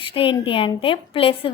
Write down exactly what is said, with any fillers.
next ఏంటి అంటే plus